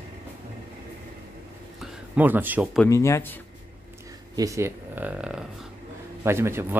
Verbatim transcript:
Можно все поменять. Если э, возьмете в